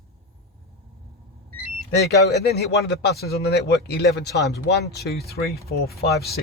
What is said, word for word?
There you go, and then hit one of the buttons on the network eleven times. One, two, three, four, five, six.